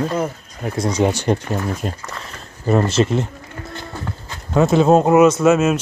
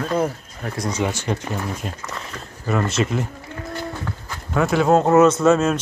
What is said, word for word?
Herkesin sizler çıkartıyor yani ki. Yoran bir şekilde. Bana telefon kulağı olursa menimcha